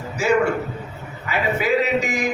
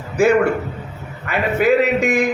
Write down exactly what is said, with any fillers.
దేవుడు. ఆయన పేరేంటి?